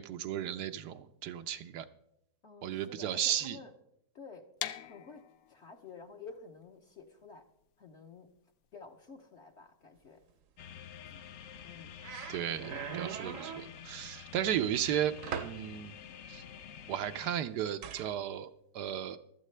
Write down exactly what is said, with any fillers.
捕捉人类这种这种情感，嗯、我觉得比较细。对，很会察觉，然后也很能写出来，很能表述出来吧，感觉。嗯，对，表述的不错。但是有一些，嗯，我还看一个叫呃